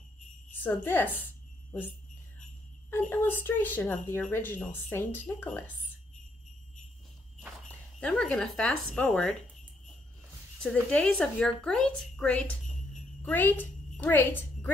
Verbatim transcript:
So this was an illustration of the original Saint Nicholas. Then we're going to fast forward to the days of your great, great, great, great, great